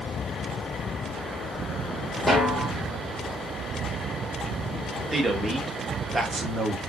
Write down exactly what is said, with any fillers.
They don't eat. That's a no.